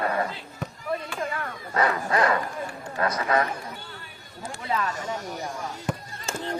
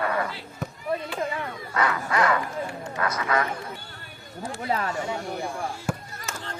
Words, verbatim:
Masukkan. Umur bola ada.